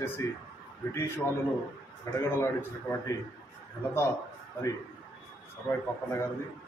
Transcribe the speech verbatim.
చేసి బ్రిటిష్ వాళ్ళను గడగడలాడించినటువంటి ఘనత మరి సర్వాయి పాపన్న గారిది.